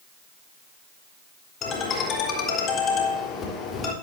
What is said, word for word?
(no speech)